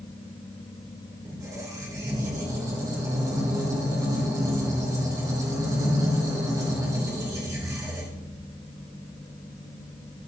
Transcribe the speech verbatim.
(no speech)